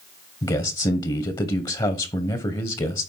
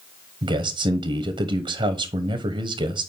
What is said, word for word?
Guests, indeed, at the Duke's house were never his guests